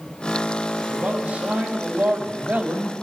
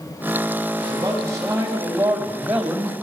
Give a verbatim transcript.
About to sign a large melon